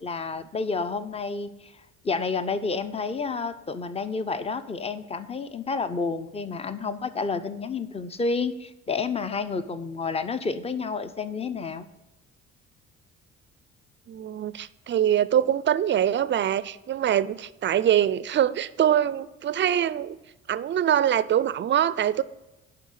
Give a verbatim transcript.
là bây giờ hôm nay dạo này gần đây thì em thấy, ơ, tụi mình đang như vậy đó, thì em cảm thấy em khá là buồn khi mà anh hông có trả lời tin nhắn em thường xuyên để mà hai người cùng ngồi lại nói chuyện với nhau để xem như thế nào. Ừm, thì tôi cũng tính vậy á bà, nhưng mà tại vì tôi tôi thấy ảnh nên là chủ động á, tại tôi